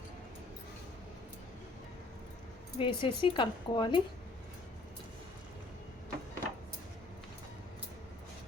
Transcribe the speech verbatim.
వేసేసి కలుపుకోవాలి.